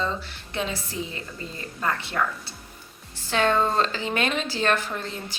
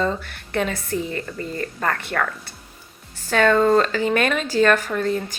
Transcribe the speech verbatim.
gonna see the backyard. So the main idea for the interior